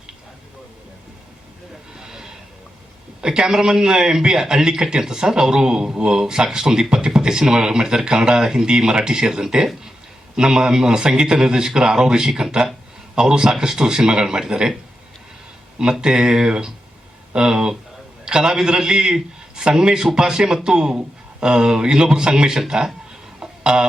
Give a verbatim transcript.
Cameraman M B ಹಳ್ಳಿಕಟ್ಟಿ ಅಂತ sir, ಅವರು ಸಾಕಷ್ಟು ಒಂದು ಇಪ್ಪತ್ತು ಇಪ್ಪತ್ತೈದು ಸಿನಿಮಾಗಳು ಮಾಡಿದ್ದಾರೆ, ಕನ್ನಡ ಹಿಂದಿ ಮರಾಠಿ ಸೇರಿದಂತೆ. ನಮ್ಮ ಸಂಗೀತ ನಿರ್ದೇಶಕರು ಆರವ್ ರಿಷಿಕ್ ಅಂತ, ಅವರು ಸಾಕಷ್ಟು ಸಿನಿಮಾಗಳು ಮಾಡಿದ್ದಾರೆ. ಮತ್ತು ಕಲಾವಿದರಲ್ಲಿ ಸಂಗಮೇಶ್ ಉಪಾಸೆ ಮತ್ತು ಇನ್ನೊಬ್ಬರು ಸಂಗಮೇಶ್ ಅಂತ